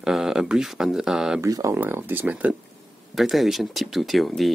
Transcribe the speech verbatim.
uh, a brief under, uh, brief outline of this method. Vector addition tip to tail. The